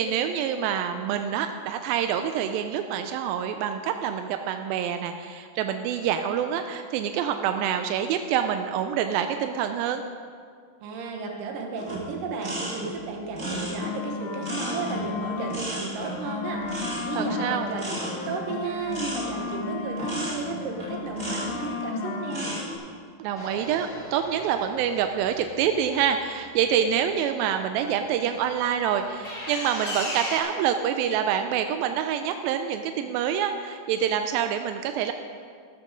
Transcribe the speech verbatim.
Thì nếu như mà mình á, đã thay đổi cái thời gian lướt mạng xã hội bằng cách là mình gặp bạn bè nè, rồi mình đi dạo luôn á, thì những cái hoạt động nào sẽ giúp cho mình ổn định lại cái tinh thần hơn? À, gặp gỡ bạn bè trực tiếp đó bạn thường giúp bạn cảm nhận rõ được cái sự kết nối á, và được hỗ trợ tinh thần tốt hơn á. Đi Thật dạo hoặc sao? trò chuyện cũng tốt đi ha, nhưng mà trò chuyện với người thân quen á, thường có tác động mạnh lên cảm xúc nè. Đồng ý đó, tốt nhất là vẫn nên gặp gỡ trực tiếp đi ha. Vậy thì nếu như mà mình đã giảm thời gian online rồi, nhưng mà mình vẫn cảm thấy áp lực bởi vì là bạn bè của mình nó hay nhắc đến những cái tin mới á, vậy thì làm sao để mình có thể